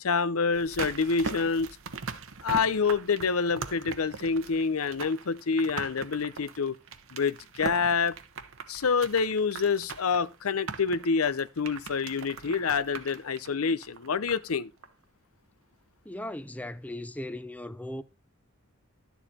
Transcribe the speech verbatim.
chambers or divisions. I hope they develop critical thinking and empathy and ability to bridge gap. So they use this uh, connectivity as a tool for unity rather than isolation. What do you think? Yeah, exactly. Sharing your hope